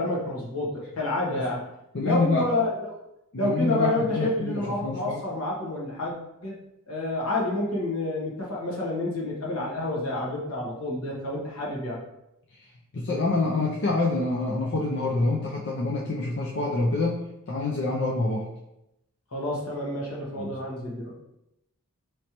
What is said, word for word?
كلامك مظبوط كالعاده يعني. بجد لو بقى لو لو بجد كده بقى، بقى لو انت احنا شايف ان انا كلنا برضه شفنا صور. مقصر معاكم ولا حاجه، آه عادي ممكن آه، نتفق مثلا ننزل نتقابل على القهوه زي قعدتنا على طول ديت لو انت حابب يعني. بص يا عم، انا انا كده عادي، انا انا أنا فاضي النهارده. لو انت حتى احنا بقالنا كتير ما شفناش بعض، لو كده تعالى ننزل يا عم نقعد مع بعض. خلاص تمام ماشي، انا فاضي هنزل دلوقتي.